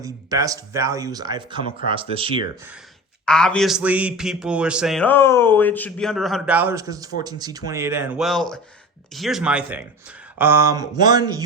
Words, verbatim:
the best values I've come across this year. Obviously, people are saying, oh, it should be under one hundred dollars because it's fourteen C twenty-eight N. Well, here's my thing. Um, one, you